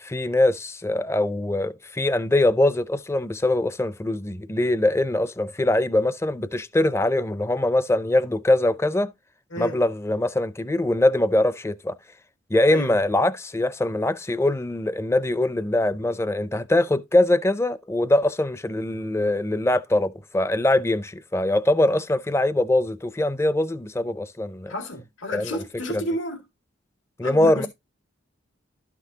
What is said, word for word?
في ناس او في انديه باظت اصلا بسبب اصلا الفلوس دي. ليه؟ لان اصلا في لعيبه مثلا بتشترط عليهم ان هم مثلا ياخدوا كذا وكذا، امم. مبلغ مثلا كبير، والنادي ما بيعرفش يدفع. يا اما ايوه. العكس، يحصل من العكس، يقول النادي يقول للاعب مثلا انت هتاخد كذا كذا، وده اصلا مش اللي اللي اللاعب طلبه، فاللاعب يمشي. فيعتبر اصلا في لعيبه باظت وفي انديه باظت بسبب اصلا، حصل حصل. انت فاهم شفت الفكره شفت دي. نيمار. نيمار. نيمار